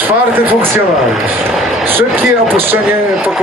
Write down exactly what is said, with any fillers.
Czwarty funkcjonariusz. Szybkie opuszczenie pokoju.